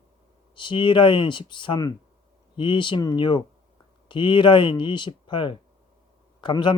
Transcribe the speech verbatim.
C라인 십삼, 이십육, D라인 이십팔. 감사합니다.